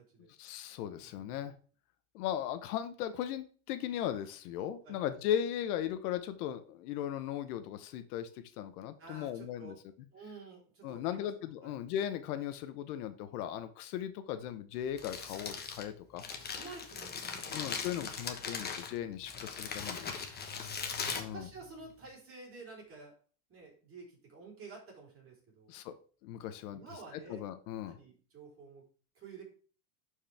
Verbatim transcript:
そうですよね。まあ、反対個人的にはですよ、なんか ジェーエー がいるからちょっといろいろ農業とか衰退してきたのかなとああ、も思えんですちょっと、よね。うーん、ちょっとうん、なんでかっ分かります。はい。ていうとうん、ジェーエー に加入することによって、ほら、あの、薬とか全部 ジェーエー から買おう買えとか、そうですよね。うん、そういうのも決まってるんですよ、ジェーエー に出荷するために。うん。昔はその体制で何かね、利益っていうか恩恵があったかもしれないですけど、そう、昔はですね、多今はね、分、うん。かなり情報も共有で